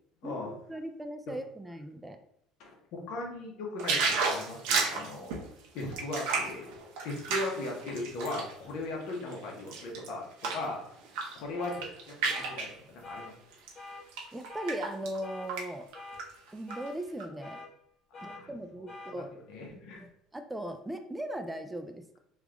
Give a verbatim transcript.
かかりっぱなしは良くないので。他に良くないことがあります。あのデスクワークでデスクワークやってる人はこれをやっといた方がいいよそれとかとかこれはやっていた方がいいやっぱりあの運動ですよね。でもずっとあと目目は大丈夫ですか？